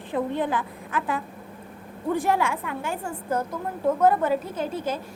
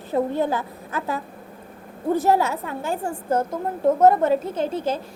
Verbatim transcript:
शौर्यला आता ऊर्जाला सांगायचं असतं. तो म्हणतो बरं बरं ठीक आहे ठीक आहे